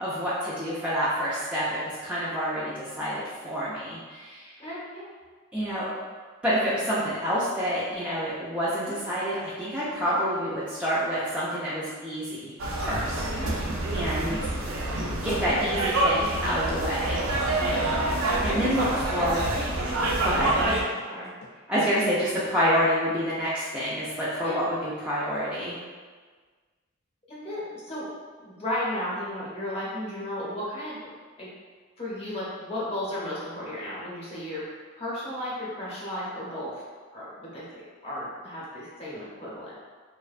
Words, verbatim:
of what to do for that first step. It was kind of already decided for me. You know, but if it was something else that, you know, it wasn't decided, I think I probably would start with something that was easy first and get that easy thing out of the way, and then look for okay. I was gonna say just the priority would be the next thing, is look for what would be priority.